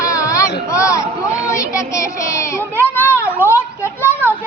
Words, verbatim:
બધું ટકે છે. તું બેના લોટ કેટલાનો છે?